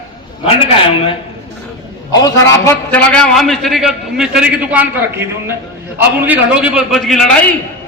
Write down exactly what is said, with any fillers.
मंड का है उन्हें और शराफत चला गया वहां मिस्त्री का मिस्त्री की दुकान कर रखी थी उनने। अब उनकी घरों की बच गई लड़ाई।